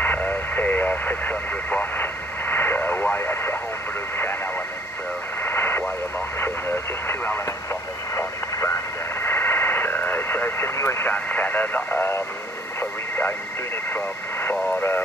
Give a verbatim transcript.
say uh, six hundred watts uh, Y, a home brew ten elements of wire mox and uh, just two elements on this on each band there. Uh, it's, uh, it's a newish antenna. Not, um, for re I'm doing it for for. Uh,